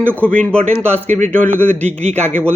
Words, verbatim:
কিন্তু খুবই ইম্পর্টেন্ট। তো আজকের ভিডিও হলো ডিগ্রি কাকে বলে।